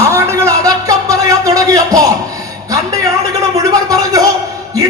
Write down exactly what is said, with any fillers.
ആളുകൾ അടക്കം പറയാൻ തുടങ്ങിയപ്പോൾ കണ്ട ആളുകൾ മുഴുവൻ പറഞ്ഞു,